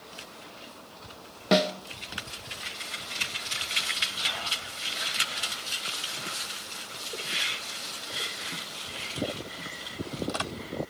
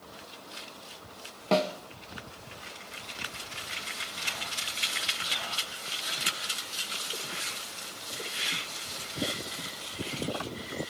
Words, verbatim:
(no speech)